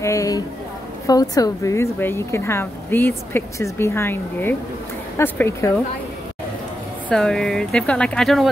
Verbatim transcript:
A photo booth where you can have these pictures behind you. That's pretty cool. So they've got like, I don't know what